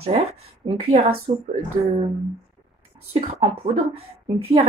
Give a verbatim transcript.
une cuillère à soupe de sucre en poudre, une cuillère